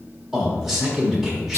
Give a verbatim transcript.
On the second occasion...